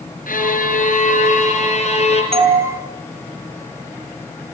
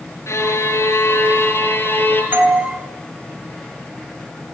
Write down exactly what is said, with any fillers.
(no speech)